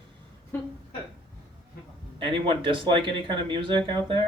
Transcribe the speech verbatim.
Anyone dislike any kind of music out there?